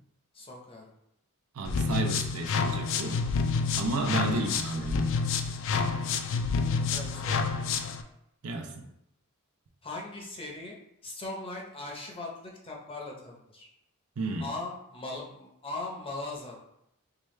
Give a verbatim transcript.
Soccer. Abi cyberspace olacaktı. Ama bence ilk gelsin. Hangi seri Stormlight Arşiv adlı kitaplarla tanınır? Hmm. A. Mal A. Malazan